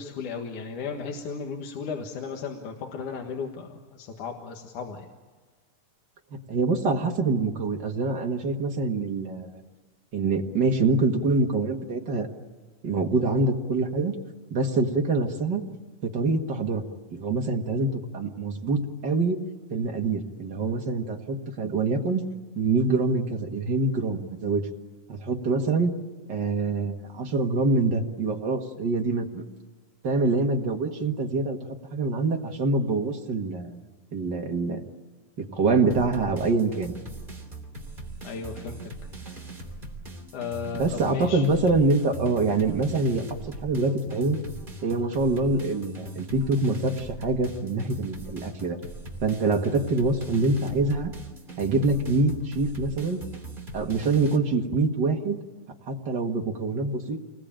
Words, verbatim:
بسهوله قوي يعني. دايما بحس ان هم بيقولوا بسهوله، بس انا مثلا بفكر ان انا اعمله بستصعب استصعبها يعني. هي بص على حسب المكون. قصدي انا انا شايف مثلا ان ال- ان ماشي ممكن تكون المكونات بتاعتها موجوده عندك وكل حاجه، بس الفكره نفسها في طريقه تحضيرها. اللي هو مثلا انت لازم تبقى مظبوط قوي في المقادير. اللي هو مثلا انت هتحط خل... وليكن مية جرام من كذا، يبقى هي مية جرام ما تزودش. هتحط مثلا آه عشرة جرام من ده، يبقى خلاص هي دي. ما فاهم اللي هي ما تزودش انت زياده وتحط حاجه من عندك عشان ما تبوظش ال... ال... ال... القوام بتاعها او ايا كان. ايوه فهمتك. آه بس طب اعتقد ماشي. مثلا ان انت اه يعني مثلا هي ابسط حاجه دلوقتي بتتعمل، هي ما شاء الله ال- ال- التيك توك ما سابش حاجه من ناحيه ال- الاكل ده. فانت لو كتبت الوصفه اللي انت عايزها هيجيب لك مية شيف مثلا، أو مش لازم يكون شيف، مية واحد حتى لو بمكونات بسيطه